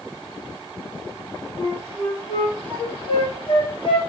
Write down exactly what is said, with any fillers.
(no speech)